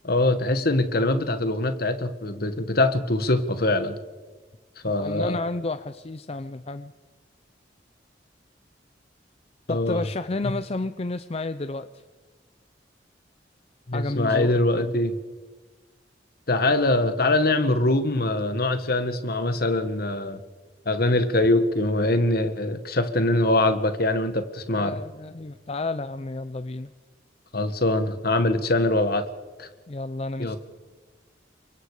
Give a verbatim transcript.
اه، تحس ان الكلمات بتاعت الاغنيه بتاعتها بت- بتاعته بتوصفها فعلا. ف فنان عنده أحاسيس يا عم الحاج. طب اه، ترشح لنا مثلا ممكن نسمع ايه دلوقتي؟ حاجة من نسمع ايه ذوقك كده. دلوقتي؟ تعالى تعالى نعمل روم، آه، نقعد فيها نسمع مثلا آه، اغاني الكاريوكي، بما ان اكتشفت ان هو عاجبك يعني وانت بتسمع. آه، أيوة تعالى يا عم يلا بينا. خلصان، هعمل تشانل وابعت. يلا أنا يلا. مستني.